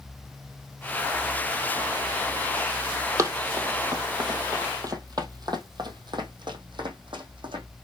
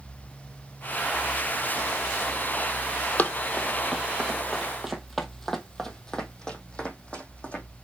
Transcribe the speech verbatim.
(no speech)